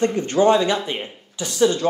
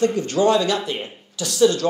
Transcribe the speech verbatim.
Think of driving up there just sit a drive.